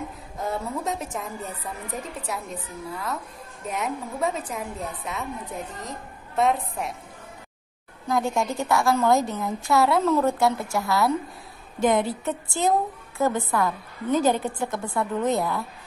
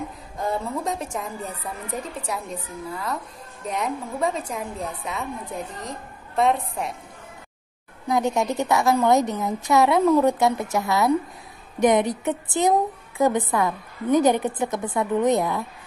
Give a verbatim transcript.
e, mengubah pecahan biasa menjadi pecahan desimal dan mengubah pecahan biasa menjadi persen. Nah, adik-adik, kita akan mulai dengan cara mengurutkan pecahan dari kecil ke besar. Ini dari kecil ke besar dulu ya.